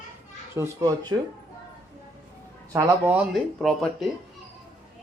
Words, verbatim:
చూసుకోవచ్చు. చాలా బాగుంది ప్రాపర్టీ.